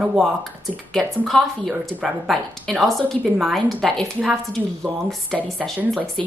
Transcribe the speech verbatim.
a walk, to get some coffee, or to grab a bite. And also keep in mind that if you have to do long study sessions, like say